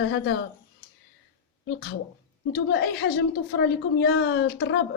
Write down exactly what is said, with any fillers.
هذا القهوه. نتوما اي حاجه متوفره لكم يا الطراب